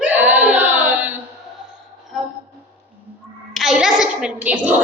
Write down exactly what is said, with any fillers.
I was such a